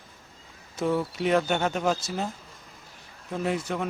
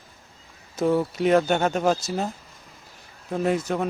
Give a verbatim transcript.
তো ক্লিয়ার দেখাতে পাচ্ছি না, তো নেক্সট যখন